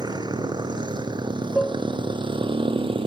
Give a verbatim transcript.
(no speech)